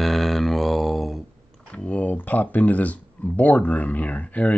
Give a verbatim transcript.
And we'll we'll pop into this boardroom here. Area